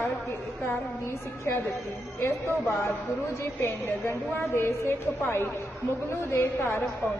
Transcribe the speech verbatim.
ਕਰਨ ਦੀ ਸਿੱਖਿਆ ਦਿੱਤੀ। ਇਸ ਤੋਂ ਬਾਅਦ ਗੁਰੂ ਜੀ ਪਿੰਡ ਗੰਡੂਆਂ ਦੇ ਸਿੱਖ ਭਾਈ ਮੁਗਲੂ ਦੇ ਘਰ ਪਹੁੰਚੇ।